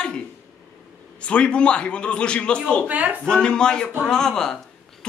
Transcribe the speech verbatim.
Свої бумаги він розложив на стол. Він не має права